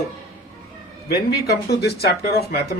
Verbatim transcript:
When we come to this chapter of mathematics,